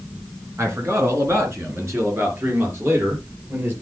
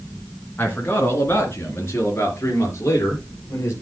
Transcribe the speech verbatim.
I forgot all about Jim until about three months later when his